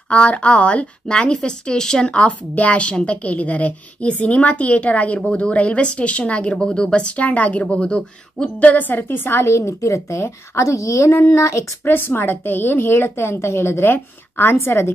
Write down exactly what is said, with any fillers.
Are all manifestation of dash ಅಂತ ಕೇಳಿದ್ದಾರೆ. ಈ ಸಿನಿಮಾ ಥಿಯೇಟರ್ ಆಗಿರಬಹುದು, ರೈಲ್ವೆ ಸ್ಟೇಷನ್ ಆಗಿರಬಹುದು, ಬಸ್ ಸ್ಟ್ಯಾಂಡ್ ಆಗಿರಬಹುದು, ಉದ್ದದ ಸರತಿ ಸಾಲಿ ನಿಂತಿರುತ್ತೆ. ಅದು ಏನನ್ನ ಎಕ್ಸ್ಪ್ರೆಸ್ ಮಾಡುತ್ತೆ, ಏನ್ ಹೇಳುತ್ತೆ ಅಂತ ಹೇಳಿದ್ರೆ ಆನ್ಸರ್ ಅದಕ್ಕೆ